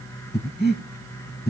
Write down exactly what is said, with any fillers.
(no speech)